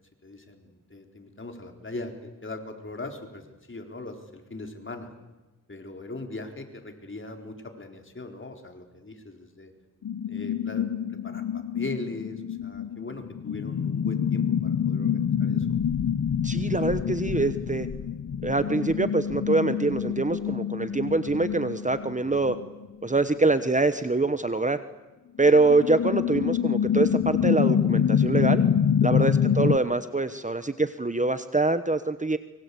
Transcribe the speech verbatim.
Si te dicen, te, te invitamos a la playa, que queda cuatro horas, súper sencillo, ¿no? Lo haces el fin de semana, pero era un viaje que requería mucha planeación, ¿no? O sea, lo que dices, desde eh, pla- preparar papeles, o sea, qué bueno que tuvieron un buen tiempo para poder organizar eso. Sí, la verdad es que sí, este, eh, al principio, pues no te voy a mentir, nos sentíamos como con el tiempo encima y que nos estaba comiendo, pues ahora sí que la ansiedad de si lo íbamos a lograr. Pero ya cuando tuvimos como que toda esta parte de la documentación legal, la verdad es que todo lo demás, pues ahora sí que fluyó bastante, bastante bien.